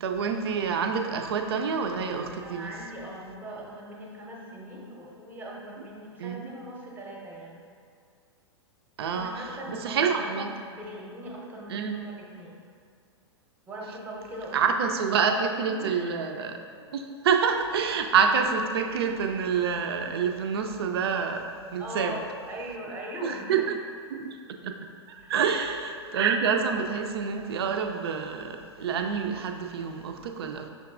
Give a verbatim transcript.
طب وانتي عندك اخوات تانية ولا هي اختك دي بس؟ عندي اه اخويا اصغر مني بخمس سنين، واخويا اكبر مني مم. بسنتين ونص، تلاتة يعني. انا اه حاسه ان بس حلو هما عامة. بيحبوني اكتر مني هما مم. الاتنين، وانا بحب اقول كده قصادهم. عكسوا بقى فكرة ال عكست فكرة ان ال- اللي في النص ده متساوي. اه ايوه ايوه. طب انتي اصلا بتحسي ان انتي اقرب لأنهي حد فيهم، اختك ولا اخوك؟